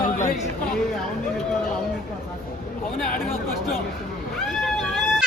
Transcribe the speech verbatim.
ಅವನೇ ಅಡಿಗೆ ಫಸ್ಟ್